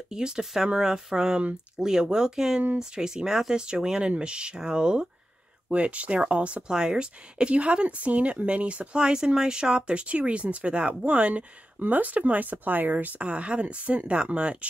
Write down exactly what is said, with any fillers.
used ephemera from Leah Wilkins, Tracy Mathis, Joanne, and Michelle, which they're all suppliers. If you haven't seen many supplies in my shop, there's two reasons for that. One, most of my suppliers uh, haven't sent that much